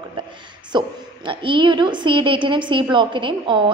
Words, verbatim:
So, ഈ ഒരു C ഡേറ്റിനെയും C ബ്ലോക്കിനെയും